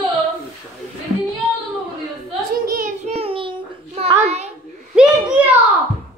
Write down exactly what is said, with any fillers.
Peki niye oğluma vuruyorsun? Çünkü filming my video.